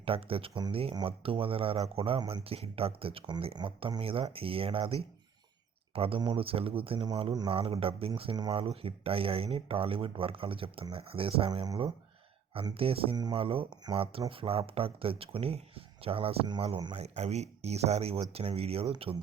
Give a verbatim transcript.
Talk తెచ్చుకుంది. మత్తు వదలారా కూడా మంచి హిట్ టాక్ తెచ్చుకుంది. మొత్తం మీద ఈ ఏడాది పదమూడు తెలుగు సినిమాలు, నాలుగు డబ్బింగ్ సినిమాలు హిట్ అయ్యాయని టాలీవుడ్ వర్గాలు చెప్తున్నాయి. అదే సమయంలో అంతే సినిమాలో మాత్రం ఫ్లాప్ టాక్ తెచ్చుకుని చాలా సినిమాలు ఉన్నాయి. అవి ఈసారి వచ్చిన వీడియోలో చూద్దాం.